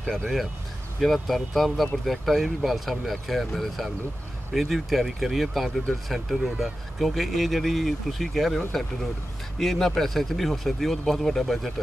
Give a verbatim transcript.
कर रहे हैं ਜਿਹੜਾ ਤਰਨਤਾਰਨ ਦਾ ਪ੍ਰੋਜੈਕਟ ਆ ਇਹ ਵੀ ਬਾਲ ਸਾਹਿਬ ਨੇ ਆਖਿਆ ਐਮ ਐਲ ਏ ਸਾਹਿਬ ਨੂੰ ਇਹਦੀ ਵੀ ਤਿਆਰੀ ਕਰੀਏ ਤਾਂ ਜੋ ਜਿਹੜਾ ਸੈਂਟਰ ਰੋਡ ਆ ਕਿਉਂਕਿ ਇਹ ਜਿਹੜੀ ਤੁਸੀਂ ਕਹਿ ਰਹੇ ਹੋ ਸੈਂਟਰ ਰੋਡ ਇਹ ਇਹਨਾਂ ਪੈਸਿਆਂ 'ਚ ਨਹੀਂ ਹੋ ਸਕਦੀ ਉਹ ਬਹੁਤ ਵੱਡਾ ਬਜਟ